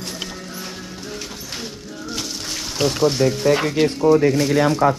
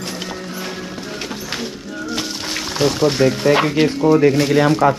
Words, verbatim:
तो इसको देखते हैं, क्योंकि इसको देखने के लिए हम काफ़ी